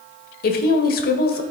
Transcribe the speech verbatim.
If he only scribbles